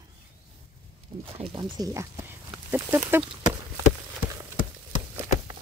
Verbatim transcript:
ใส่ดำสีอ่ะตึ๊บตึ๊บตึ๊บ